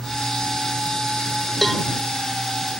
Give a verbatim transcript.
(no speech)